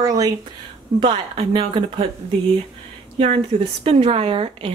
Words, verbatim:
early, but I'm now going to put the yarn through the spin dryer and